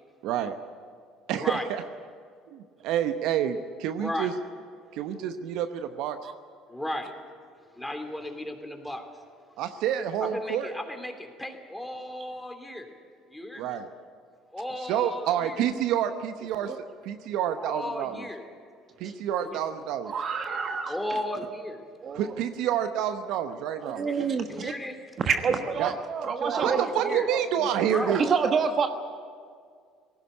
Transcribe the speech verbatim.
Right. Right. Hey, hey, can we right. just can we just meet up in a box? Right. Now you want to meet up in a box. I said home I've been court. Making, I've been making pay all year. You hear? Right. All so, all right, P T R, P T R, P T R, thousand dollars. All year. P T R, thousand dollars. All year. Put P T R, thousand dollars right now. You hear this? What the fuck you mean? Do I hear this? You talking dog fuck?